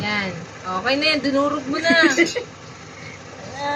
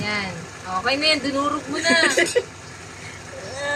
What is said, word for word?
Yan. Okay na yan, dunurog mo na.